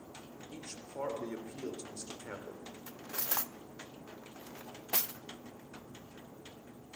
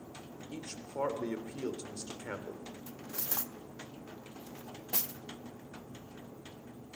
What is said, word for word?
Each partly appealed to Mister Campbell.